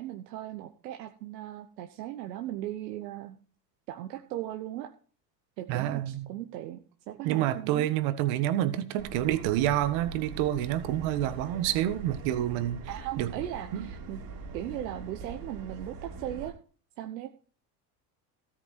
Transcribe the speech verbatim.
mình thuê một cái anh ờ, tài xế nào đó mình đi ờ, chọn các tour luôn á, thì cũng À, cũng tiện, sẽ có nhưng hai mà phương tôi án. nhưng mà tôi nghĩ nhóm mình thích thích kiểu đi tự do á, chứ đi tour thì nó cũng hơi gò bó một xíu, mặc dù mình À không, được. ý là ừ, kiểu như là buổi sáng mình mình book taxi á, xong nếu